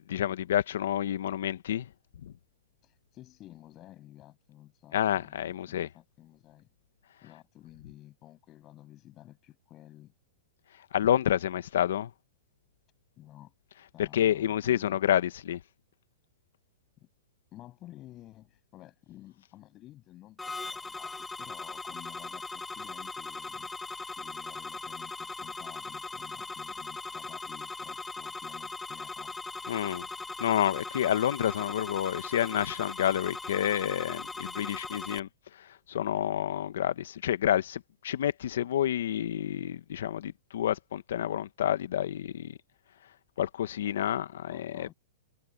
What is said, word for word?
Diciamo, ti piacciono i monumenti? Sì, sì, i musei mi piacciono un Ah, sacco, ai un musei. sacco i musei. Esatto, quindi comunque vado a visitare più quelli. A Londra sei mai stato? No, Perché i no, musei sono no. gratis lì. Ma pure, vabbè, mh, a Madrid non sono gratis, però quando vado a continenti mi è relativamente scontato, insomma, quindi non si paga il trasporto, la macchina e basta. Mm, no, e qui a Londra sono proprio sia il National Gallery che il British Museum sono gratis, cioè gratis, se ci metti se vuoi, diciamo di tua spontanea volontà, ti dai qualcosina, eh, Qualcosa?